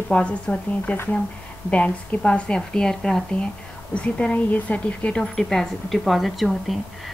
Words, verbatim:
deposits होती हैं, जैसे हम बैंक्स के पास से एफ डी आर कराते हैं, उसी तरह ये सर्टिफिकेट ऑफ डिपॉजिट जो होते हैं